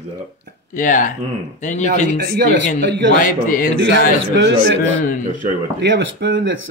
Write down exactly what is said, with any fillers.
Yeah. Mm. Then you now, can you, you, you can you wipe the inside with a spoon. spoon. That, show you what do you have a spoon that's